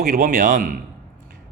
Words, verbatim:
보기를 보면